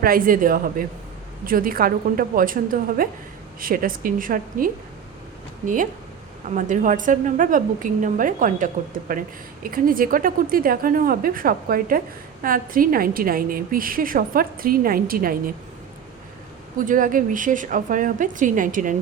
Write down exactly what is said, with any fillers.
প্রাইজে দেওয়া হবে। যদি কারো কোনটা পছন্দ হবে সেটা স্ক্রিনশট নিয়ে নিয়ে আমাদের হোয়াটসঅ্যাপ নাম্বার বা বুকিং নাম্বারে কন্ট্যাক্ট করতে পারেন। এখানে যে কটা কুর্তি দেখানো হবে সব কয়টা থ্রি নাইনটি নাইনে, বিশেষ অফার থ্রি নাইনটি নাইনে, পুজোর আগে বিশেষ অফারে হবে থ্রি নাইনটি নাইন।